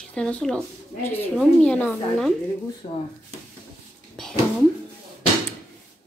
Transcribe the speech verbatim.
Ci sono solo, c'è solo mia nonna. Però